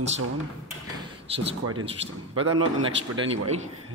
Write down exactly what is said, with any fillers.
and so on. So it's quite interesting. But I'm not an expert anyway.